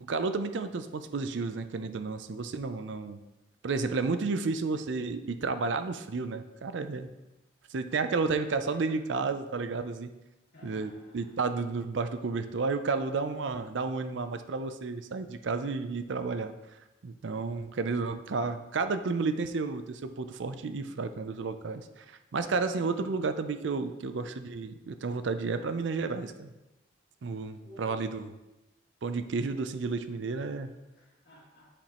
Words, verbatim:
O calor também tem, tem os pontos positivos, né? Querendo ou não, assim, você não, não... Por exemplo, é muito difícil você ir trabalhar no frio, né? Cara, é- você tem aquela vontade de ficar só dentro de casa, tá ligado? Assim, é, deitado no- debaixo do cobertor, aí o calor dá uma, dá um ânimo a mais pra você sair de casa e, e ir trabalhar. Então, querendo ou não, ca- cada clima ali tem seu, tem seu ponto forte e fraco, né, dos locais. Mas, cara, assim, outro lugar também que eu, que eu gosto de, eu tenho vontade de ir é pra Minas Gerais, cara. O, pra ali do pão de queijo, docinho de leite mineiro é.